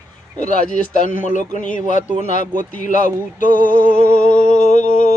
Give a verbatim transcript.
રાજસ્થાનમાં લોકોની વાતો ના ગોતી લાવું તો